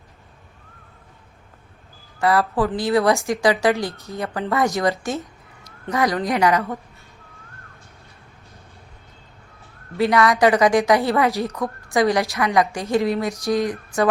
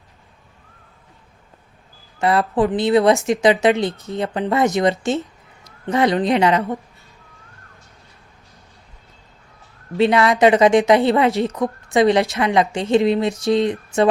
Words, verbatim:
आता फोडणी व्यवस्थित तडतडली की आपण भाजीवरती घालून घेणार आहोत. बिना तडका देता ही भाजी खूप चवीला छान लागते. हिरवी मिरची